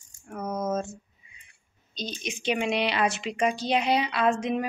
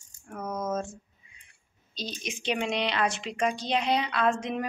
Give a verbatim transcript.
और इसके मैंने आज पिका किया है। आज दिन में